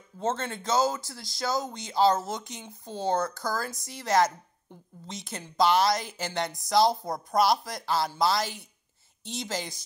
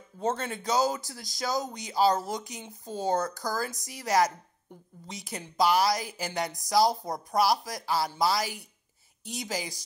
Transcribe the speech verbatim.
we're going to go to the show. We are looking for currency that we can buy and then sell for profit on my eBay